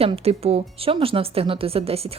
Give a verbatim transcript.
типу, що можна встигнути за десять